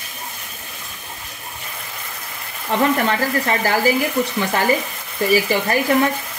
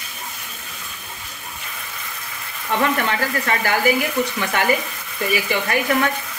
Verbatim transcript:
अब हम टमाटर के साथ डाल देंगे कुछ मसाले। तो एक चौथाई चम्मच